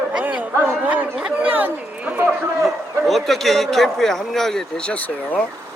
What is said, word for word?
어떻게 이 캠프에 합류하게 되셨어요?